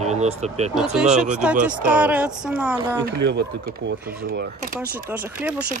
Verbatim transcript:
девяносто пять. Ну, это еще, кстати, старая цена, да. И хлеба ты какого-то взяла. Покажи тоже. Хлебушек